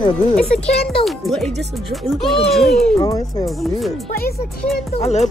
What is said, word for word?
good. It's a candle. But it's just a drink. It looks like a drink. Oh, it smells good. But it's a candle. I love